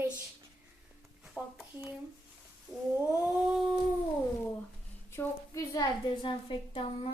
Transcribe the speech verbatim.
beş. Bakayım. Oo, çok güzel dezenfektanlar.